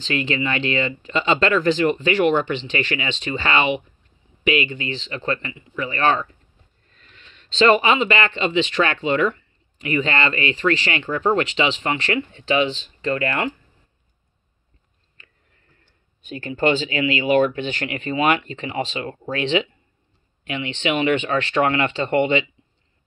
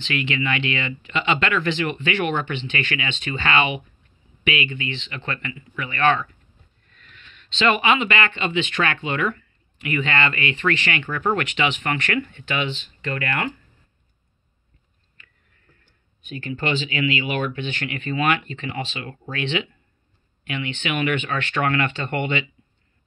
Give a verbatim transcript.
so you get an idea, a better visual, visual representation as to how big these equipment really are. So on the back of this track loader, you have a three-shank ripper, which does function. It does go down. So you can pose it in the lowered position if you want. You can also raise it. And the cylinders are strong enough to hold it